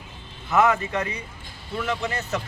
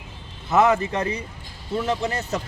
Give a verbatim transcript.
हा अधिकारी पूर्णपणे